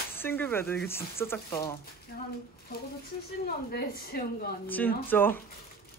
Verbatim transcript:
싱글베드 이게 진짜 작다. 한 적어도 칠십 년대 지은 거 아니에요? 진짜.